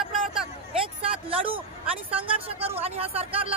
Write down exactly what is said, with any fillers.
एक साथ लढू आणि संघर्ष करू आणि ह्या सरकारला